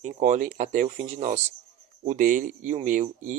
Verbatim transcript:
encolhem até o fim de nós, o dele e o meu, e